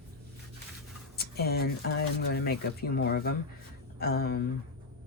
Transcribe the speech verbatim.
And I'm going to make a few more of them. Um,